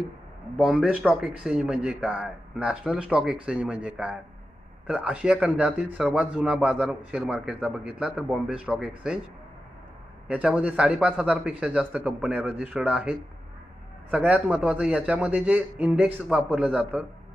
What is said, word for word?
Bombay stock exchange म्हणजे काय, national stock exchange म्हणजे काय, तर आशिया खंडातील सर्वात जुना बाजार शेअर मार्केटचा बघितला तर बॉम्बे स्टॉक एक्सचेंज, याच्यामध्ये साडेपाच हजारपेक्षा जास्त कंपन्या रजिस्टर्ड आहेत. सगळ्यात महत्त्वाचं याच्यामध्ये जे इंडेक्स वापरलं जातं